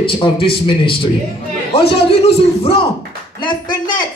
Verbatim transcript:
of this ministry. Aujourd'hui, nous ouvrons les fenêtres